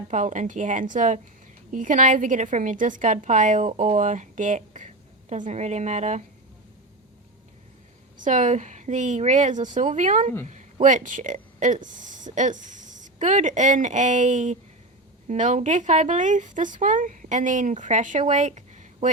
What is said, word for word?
pile into your hand. So you can either get it from your discard pile or deck, doesn't really matter. So the rare is a Sylveon, hmm. which it's it's good in a mill deck, I believe, this one, and then Crash Awake,